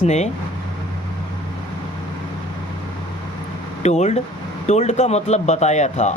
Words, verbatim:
ने told told का मतलब बताया था।